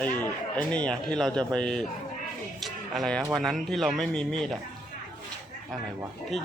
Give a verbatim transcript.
ไอ้ไอ้นี่อ่ะที่เราจะไปอะไรอ่ะวันนั้นที่เราไม่มีมีดอ่ะอะไรวะที่